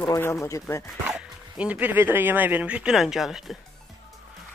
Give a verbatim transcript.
Onun yanına getməyə. İndi bir vedrə yemək vermişik, dünən gəlibdi.